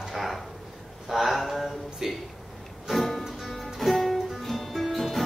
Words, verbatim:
สามสี่